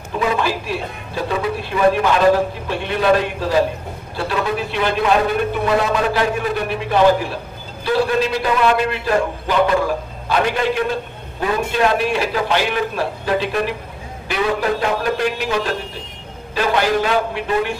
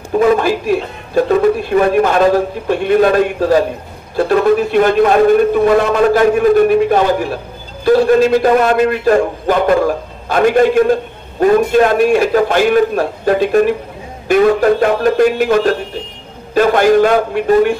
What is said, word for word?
तुम्हाला माहिती आहे छत्रपती शिवाजी महाराजांची पहिली लढाई इथं झाली. छत्रपती शिवाजी महाराजांनी तुम्हाला आम्हाला काय दिलं? गनिमी कावा दिला. तोच गनिमी कावा आम्ही विचार वापरला. आम्ही काय केलं? गुरुंचे आणि ह्याच्या फाईल आहेत ना त्या ठिकाणी देवस्थानच्या आपल्या पेंडिंग होत्या तिथे, त्या फाईलला मी दोन्ही